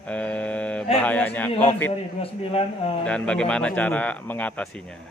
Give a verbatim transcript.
eh, bahayanya COVID dan bagaimana cara mengatasinya.